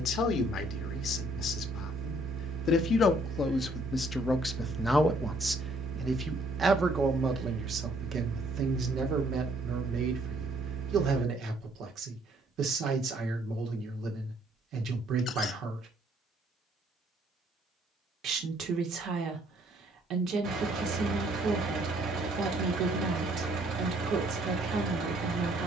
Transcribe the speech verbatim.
tell you, my dearie," said Missus Moppet, "that if you don't close with Mister Rokesmith now at once, and if you ever go a muddling yourself again with things never meant nor made for you, you'll have an apoplexy, besides iron molding your linen, and you'll break my heart." To retire, and gently kissing my forehead, bade me good night, and put her candle in my hand.